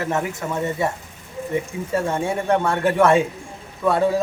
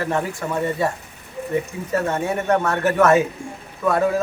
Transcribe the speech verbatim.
नाभिक समाजाच्या व्यक्तींच्या जाण्याचा मार्ग जो आहे तो अडवलेला